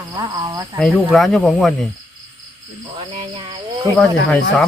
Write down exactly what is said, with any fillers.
ให้ลูกหลานจะบอกว่านี่บ่แน่ยาเอ้ยคือว่าสิให้สาม